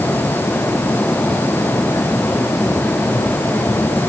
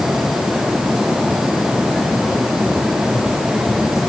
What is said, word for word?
(no speech)